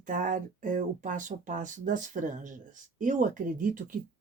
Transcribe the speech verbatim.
dar é, o passo a passo das franjas. Eu acredito que